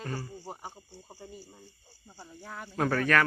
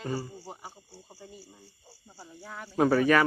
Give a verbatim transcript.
แล้วก็ปลูกเอากระปูเข้าไปนี่มันมันปลายามันปลายา